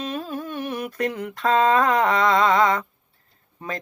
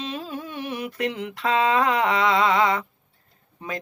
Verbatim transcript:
สินทาไม่